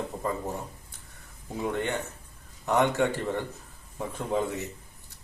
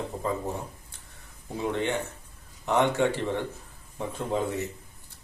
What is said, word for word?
இப்போ பார்க்க போகிறோம். உங்களுடைய ஆள்காட்டி விரல் மற்றும் வலதுகை